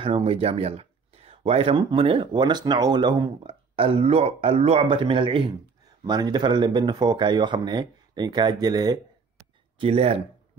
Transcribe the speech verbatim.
xam ne mooy jaam yàlla. waaye itam mu ne wa nasna'u lahum al-lu'bata min al-ihn maanaam ñu defaral leen benn fookaay yoo xam ne dañ kaa jëlee ci leen